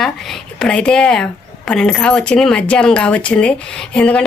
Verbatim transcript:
ఇప్పుడైతే పన్నెండు కావచ్చింది, మధ్యాహ్నం కావచ్చింది. ఎందుకంటే